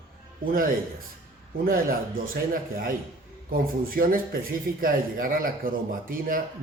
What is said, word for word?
Una de ellas, una de las docenas que hay, con función específica de llegar a la cromatina